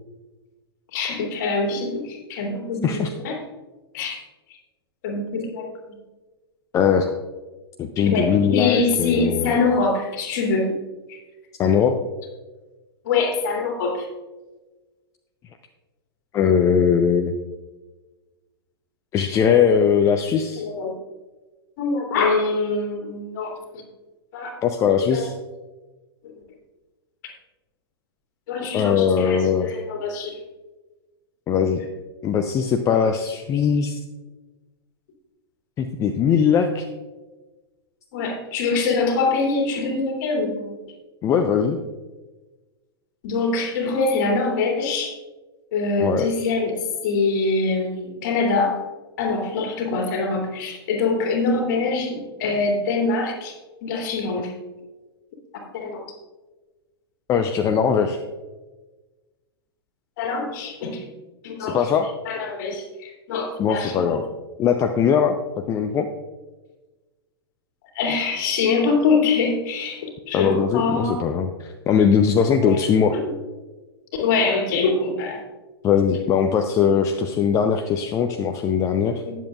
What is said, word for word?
Un, le pays de mille lacs, Et c'est c'est euh, en Europe, si tu veux. c'est en Europe. Ouais, c'est en Europe. Euh, je dirais euh, la Suisse. Hum, non, pas. Non, c'est pas la Suisse. Toi, tu changes Euh, directement là-dessus. vas-y. Bah, si c'est pas la Suisse, des mille lacs. Ouais, tu veux que je te donne trois pays et tu devines lequel? Ouais, vas-y. Donc, le premier, c'est la Norvège. Euh, Ouais. deuxième, c'est euh, Canada. Ah non, n'importe quoi, c'est l'Europe. Et donc, Norvège, euh, Danemark, la Finlande. Ah, Finlande. Euh, je dirais Norvège. Finlande? C'est Non, pas c'est ça? pas Norvège. Non, c'est Bon, la c'est pas grave. Finlande. Là, t'as combien, là? T'as combien de points? Je sais même pas compter. Ah bah, vas-y. Bon, c'est pas Oh. grave. Non, mais de toute façon, t'es au-dessus de moi. Ouais, ok. Bon, bah. Vas-y. Bah, on passe. Euh, je te fais une dernière question. Tu m'en fais une dernière.